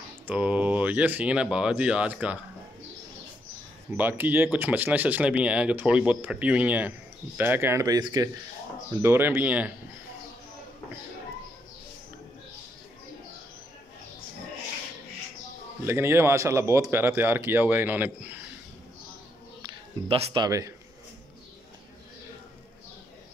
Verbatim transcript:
तो ये सीन है बाजी आज का। बाकी ये कुछ मछलियाँ शछलें भी हैं जो थोड़ी बहुत फटी हुई हैं। बैक एंड पे इसके डोरें भी हैं। लेकिन ये माशाल्लाह बहुत प्यारा तैयार किया हुआ है इन्होंने दस तावे।